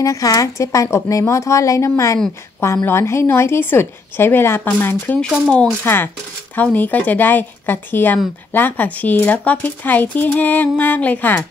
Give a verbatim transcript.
นะคะเจ๊ปานอบในหม้อทอดไร้น้ำมันความร้อนให้น้อยที่สุดใช้เวลาประมาณครึ่งชั่วโมงค่ะเท่านี้ก็จะได้กระเทียมรากผักชีแล้วก็พริกไทยที่แห้งมากเลยค่ะ